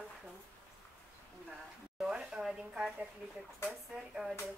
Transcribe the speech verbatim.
Una. Din cartea Clipe cu păsări de